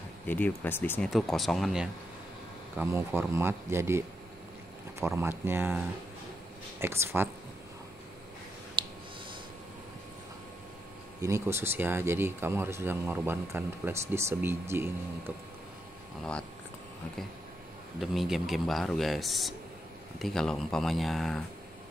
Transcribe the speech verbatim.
jadi flashdisknya itu kosongan ya. Kamu format jadi formatnya exFAT. Ini khusus ya, jadi kamu harus bisa mengorbankan flashdisk sebiji ini untuk melewat. Oke, demi game-game baru guys. Nanti kalau umpamanya